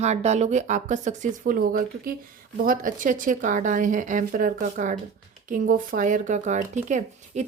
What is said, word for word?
हाथ डालोगे आपका सक्सेसफुल होगा, क्योंकि बहुत अच्छे अच्छे कार्ड आए हैं। एम्परर का कार्ड, किंग ऑफ फायर का कार्ड, ठीक है।